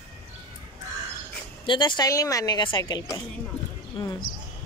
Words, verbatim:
ज़्यादा स्टाइल नहीं मारने का साइकिल पे।